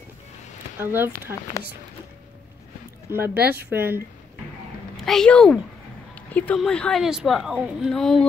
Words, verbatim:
I love Takis. My best friend. Hey yo! He found my hiding spot. Oh no.